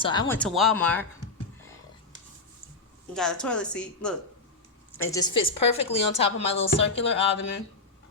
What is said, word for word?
So I went to Walmart and got a toilet seat. Look, it just fits perfectly on top of my little circular ottoman.